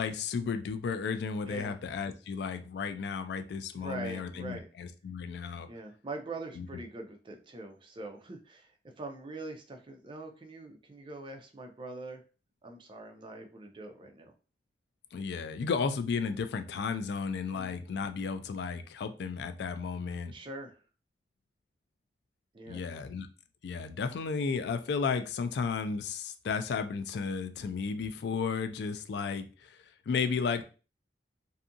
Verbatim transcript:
like super duper urgent where they Yeah. have to ask you like right now, right this moment, Right, or they need right. answer right now. Yeah, my brother's Mhm. pretty good with it too, so if I'm really stuck with, "Oh, can you can you go ask my brother?" I'm sorry, I'm not able to do it right now. Yeah, you could also be in a different time zone and like not be able to like help them at that moment. Sure. Yeah. Yeah, n yeah, definitely, I feel like sometimes that's happened to to me before, just like maybe like